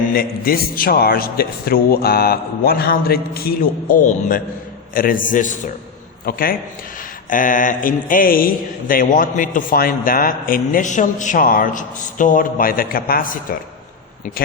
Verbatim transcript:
discharged through a one hundred kilo ohm resistor. Okay? Uh, in A, they want me to find the initial charge stored by the capacitor.